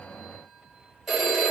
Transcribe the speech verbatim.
(no speech)